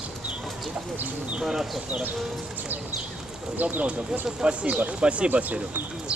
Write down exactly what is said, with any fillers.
Хорошо, хорошо. Добро, добро. Спасибо, спасибо, Серега.